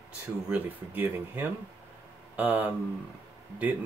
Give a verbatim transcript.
to really forgiving him. Um, didn't